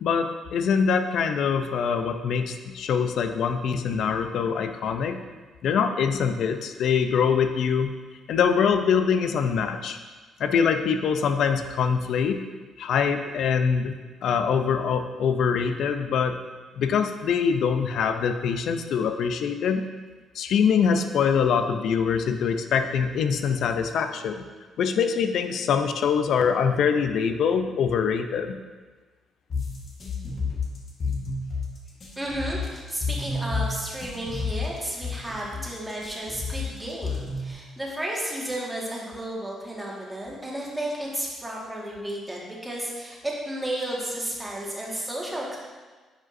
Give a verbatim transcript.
But isn't that kind of uh, what makes shows like One Piece and Naruto iconic? They're not instant hits, they grow with you, and the world building is unmatched. I feel like people sometimes conflate hype and uh, over o- overrated, but because they don't have the patience to appreciate it, streaming has spoiled a lot of viewers into expecting instant satisfaction, which makes me think some shows are unfairly labeled overrated. Mm-hmm. Speaking of streaming hits, we have to mention Squid Game. The first season was a global phenomenon, and I think it's properly rated because it nailed suspense and social